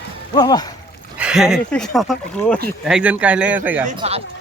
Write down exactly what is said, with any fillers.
একজন কাইলে আছে গা